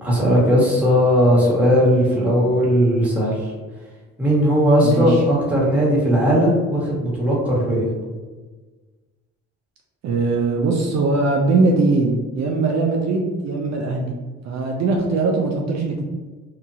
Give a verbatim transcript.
هسألك يس سؤال في الأول سهل. مين هو يسطا ماشي. أكتر نادي في العالم واخد بطولات قارية؟ أه بص، هو بين ناديين، يا اما ريال مدريد يا اما الاهلي، فادينا اختيارات وما تفكرش كتير.